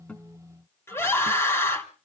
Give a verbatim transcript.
(no speech)